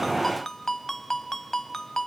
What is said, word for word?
(no speech)